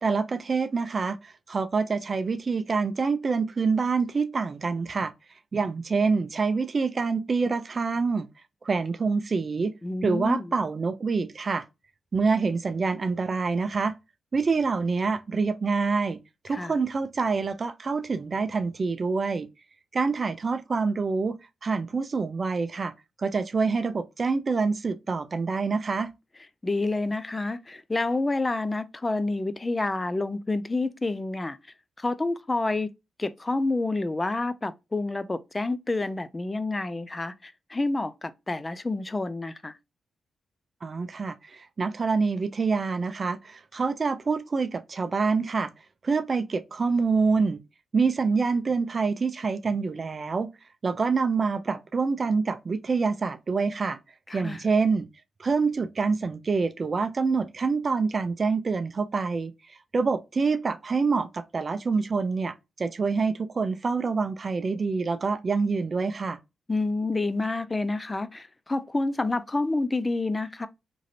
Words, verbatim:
แต่ละประเทศนะคะเขาก็จะใช้วิธีการแจ้งเตือนพื้นบ้านที่ต่างกันค่ะอย่างเช่นใช้วิธีการตีระฆังแขวนธงสีอืหรือว่ามเป่านกหวีดค่ะเมื่อเห็นสัญญาณอันตรายนะคะวิธีเหล่านี้เรียบง่ายทุกค่ะคนเข้าใจแล้วก็เข้าถึงได้ทันทีด้วยการถ่ายทอดความรู้ผ่านผู้สูงวัยค่ะก็จะช่วยให้ระบบแจ้งเตือนสืบต่อกันได้นะคะ ดีเลยนะคะแล้วเวลานักธรณีวิทยาลงพื้นที่จริงเนี่ยเขาต้องคอยเก็บข้อมูลหรือว่าปรับปรุงระบบแจ้งเตือนแบบนี้ยังไงคะให้เหมาะกับแต่ละชุมชนนะคะอ๋อค่ะนักธรณีวิทยานะคะเขาจะพูดคุยกับชาวบ้านค่ะเพื่อไปเก็บข้อมูลมีสัญญาณเตือนภัยที่ใช้กันอยู่แล้วแล้วก็นำมาปรับร่วมกันกับวิทยาศาสตร์ด้วยค่ะอย่างค่ะเช่นเพิ่มจุดการสังเกตหรือว่ากำหนดขั้นตอนการแจ้งเตือนเข้าไประบบที่ปรับให้เหมาะกับแต่ละชุมชนเนี่ยจะช่วยให้ทุกคนเฝ้าระวังภัยได้ดีแล้วก็ยั่งยืนด้วยค่ะอืมดีมากเลยนะคะขอบคุณสำหรับข้อมูลดีๆนะคะ